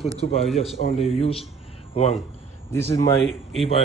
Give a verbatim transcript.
put two, but I just only use one. This is my e-bike.